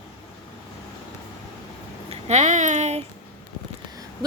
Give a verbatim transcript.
Hai.